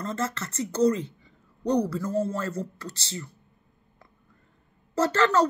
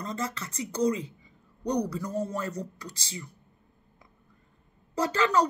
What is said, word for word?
another category where will be no one won't even put you. But that not